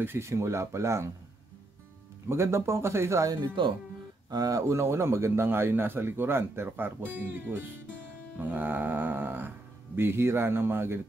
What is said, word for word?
nagsisimula pa lang. Maganda po ang kasaysayan nito. Uh, Unang-una, maganda nga yung nasa likuran, Pterocarpus indicus. Mga bihira ng mga ganito